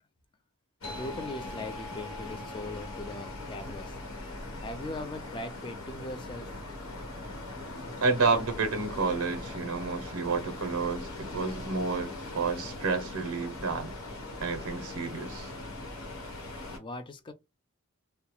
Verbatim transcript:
Totally, it's like the painting its soul onto the canvas. Have you ever tried painting yourself? I dabbed a bit in college, you know, mostly watercolors. It was more for stress relief than anything serious. What is